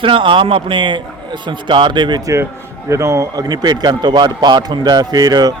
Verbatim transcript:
ਤਰ੍ਹਾਂ ਆਮ ਆਪਣੇ ਸੰਸਕਾਰ ਦੇ ਵਿੱਚ ਜਦੋਂ ਅਗਨੀ ਭੇਟ ਕਰਨ ਤੋਂ ਬਾਅਦ ਪਾਠ ਹੁੰਦਾ, ਫਿਰ